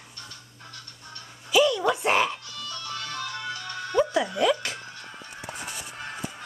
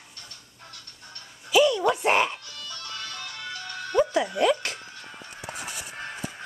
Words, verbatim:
Hey, what's that? What the heck?